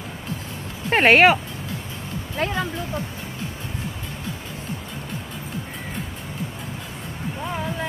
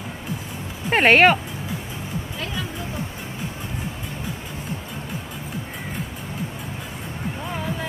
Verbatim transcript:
Sa layo. Layo ang Bluetooth. Wala.